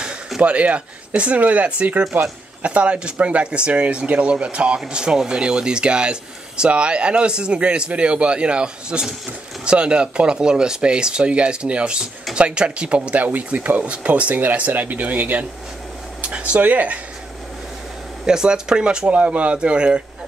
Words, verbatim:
But yeah, this isn't really that secret, but I thought I'd just bring back the series and get a little bit of talk and just film a video with these guys. So I, I know this isn't the greatest video, but you know, it's just something to put up a little bit of space so you guys can, you know, just, so I can try to keep up with that weekly post posting that I said I'd be doing again. So yeah, yeah. So that's pretty much what I'm uh, doing here.